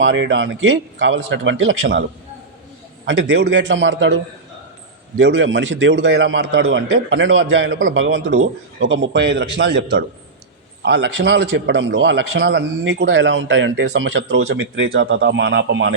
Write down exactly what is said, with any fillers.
మారేయడానికి కావలసినటువంటి లక్షణాలు. అంటే దేవుడిగా ఎట్లా మారతాడు? దేవుడిగా మనిషి దేవుడిగా ఎలా మారతాడు అంటే పన్నెండవ అధ్యాయం లోపల భగవంతుడు ఒక ముప్పై ఐదు లక్షణాలు చెప్తాడు. ఆ లక్షణాలు చెప్పడంలో ఆ లక్షణాలు అన్నీ కూడా ఎలా ఉంటాయంటే సమశత్రుచ మిత్రేచ తథా మానాపమాన